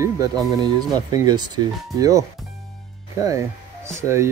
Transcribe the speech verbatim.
but I'm going to use my fingers to, yo. Okay, so